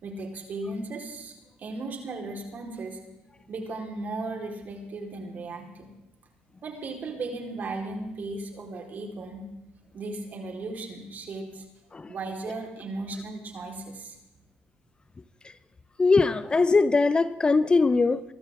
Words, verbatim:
With experiences, emotional responses become more reflective than reactive. When people begin valuing peace over ego, this evolution shapes wiser emotional choices. Yeah, as the dialogue continued,